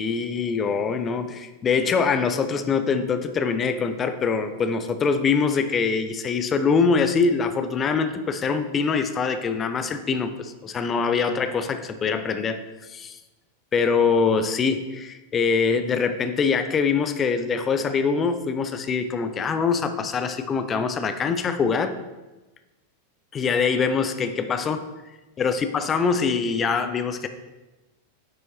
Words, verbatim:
Y hoy no. De hecho, a nosotros no te, no te terminé de contar, pero pues nosotros vimos de que se hizo el humo y así. Afortunadamente, pues era un pino y estaba de que nada más el pino, pues, o sea, no había otra cosa que se pudiera prender. Pero sí, eh, de repente ya que vimos que dejó de salir humo, fuimos así como que, ah, vamos a pasar así como que vamos a la cancha a jugar y ya de ahí vemos qué, qué pasó. Pero sí pasamos y ya vimos que